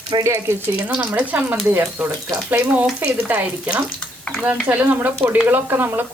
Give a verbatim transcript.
റെഡിയാക്കി വെച്ചിരിക്കുന്ന നമ്മുടെ ചമ്മന്തി ചേർത്ത് കൊടുക്കുക. Flame off ചെയ്തിട്ടായിരിക്കണം. എന്താണെന്ന് വെച്ചാൽ നമ്മുടെ പൊടികളൊക്കെ നമ്മൾ